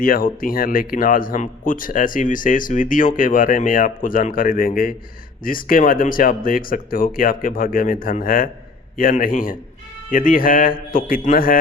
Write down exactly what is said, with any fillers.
विधियाँ होती हैं, लेकिन आज हम कुछ ऐसी विशेष विधियों के बारे में आपको जानकारी देंगे जिसके माध्यम से आप देख सकते हो कि आपके भाग्य में धन है या नहीं है। यदि है तो कितना है